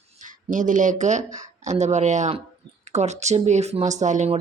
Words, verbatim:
ഇനി ഇതിലേക്ക് എന്താ പറയുക കുറച്ച് ബീഫ് മസാലയും കൂടി